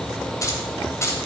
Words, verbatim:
(no speech)